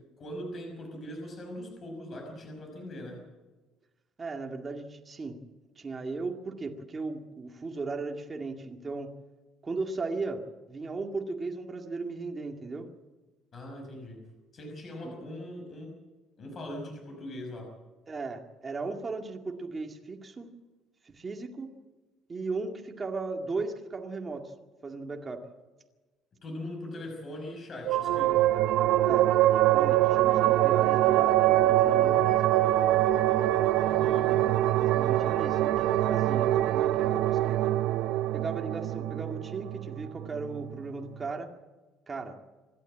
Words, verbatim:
Quando tem português, você era um dos poucos lá que tinha para atender, né? É, na verdade, sim. Tinha eu, por quê? Porque o, o fuso horário era diferente. Então, quando eu saía, vinha ou um português ou um brasileiro me render, entendeu? Ah, entendi. Sempre tinha um, um, um, um falante de português lá. É, era um falante de português fixo, fí- físico, e um que ficava, dois que ficavam remotos, fazendo backup. Todo mundo por telefone e chat escrito. É, daí justamente tem V A e V A, mas era normal assim. Basicamente era isso que fazia. Então, como é que era o esquema? Pegava a ligação, pegava o ticket, via qual que era o problema do cara. Cara,